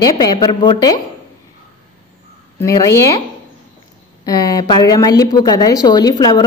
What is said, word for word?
paper boat നിറയെ പഴമല്ലിപ്പൂക്ക്, അതായത് ഷോലി flower